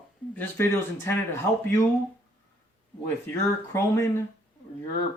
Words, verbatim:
this video is intended to help you with your Chromen, your